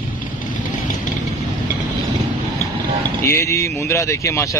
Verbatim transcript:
ये जी मुंद्रा देखिए माशा